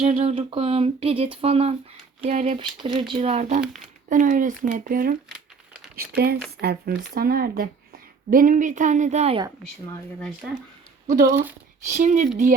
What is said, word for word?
Pirit falan diğer yapıştırıcılardan. Ben öylesine yapıyorum. İşte selfie'miz sona erdi. Benim bir tane daha yapmışım arkadaşlar. Bu da o. Şimdi diğer